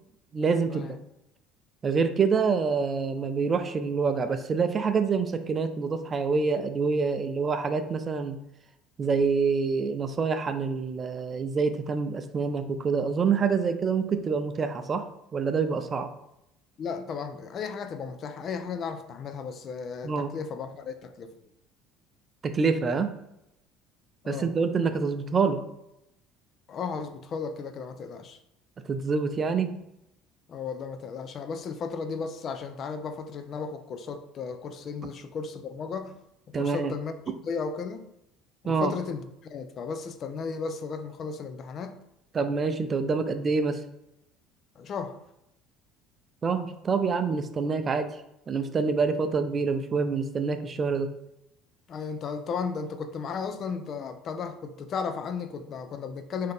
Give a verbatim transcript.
لازم تبدأ. غير كده آه، ما بيروحش الوجع. بس لا، في حاجات زي مسكنات، مضادات حيوية، أدوية، اللي هو حاجات مثلا زي نصايح عن ال- ازاي تهتم بأسنانك وكده. أظن حاجة زي كده ممكن تبقى متاحة، صح؟ ولا ده بيبقى صعب؟ لا طبعا، اي حاجه تبقى متاحه، اي حاجه نعرف نعملها، بس آه، اه. التكلفه بقى، فرق التكلفه. تكلفة ها؟ بس انت اه. قلت انك هتظبطها له. اه هظبطها لك كده كده، ما تقلقش. هتتظبط يعني؟ اه والله ما تقلقش، انا بس الفتره دي، بس عشان انت عارف بقى فتره ان انا باخد كورسات، آه، كورس انجلش وكورس برمجه وكورسات تمام. تنميه بشريه وكده، وفتره اه. امتحانات، فبس استناني بس لغايه ما اخلص الامتحانات. طب ماشي، انت قدامك قد ايه مثلا؟ شهر. شهر؟ طب يا عم نستناك عادي. انا مستني بقالي فترة كبيرة، مش مهم، نستناك الشهر ده. يعني انت طبعا، ده انت كنت معايا اصلا، انت بتاع ده كنت تعرف عني، كنت كنا بنتكلم